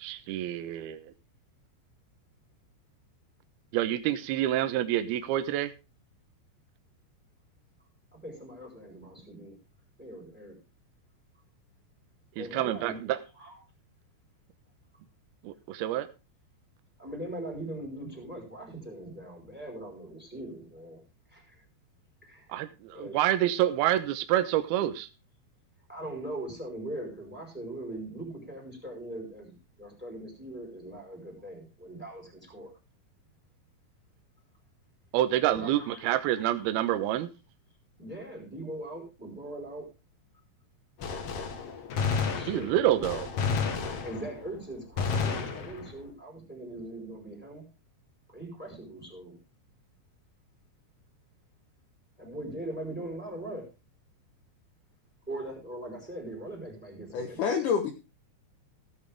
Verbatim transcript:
Shit. Yo, you think CeeDee Lamb's gonna be a decoy today? I think somebody else has him on C D. I think it was Eric. He's they coming back. That... What's that? What? I mean, they might not need him to do too much. Washington is down bad without the receivers, man. I. Why are they so? Why are the spread so close? I don't know. It's something weird because Washington literally, Luke McCaffrey starting as, as our starting receiver is not a good thing when Dallas can score. Oh, they got Luke McCaffrey as num the number one? Yeah, Debo out, McLaurin out. He's little, though. And Zach Ertz is questionable, so I was thinking it was either going to be him, but he's questionable, so. That boy Jada might be doing a lot of running. Or, that, or like I said, the running backs might get something. Hey, FanDuel